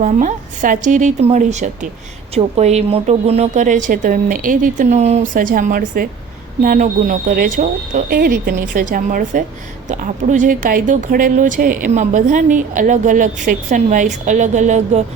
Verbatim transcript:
માં સાચી રીત મળી શકે। જો કોઈ મોટો ગુનો કરે છે તો એમને એ રીતનું સજા મળશે, નાનો ગુનો કરે છો તો એ રીતની સજા મળશે। તો આપણું જે કાયદો ઘડેલો છે એમાં બધાની અલગ અલગ સેક્શન વાઇઝ અલગ અલગ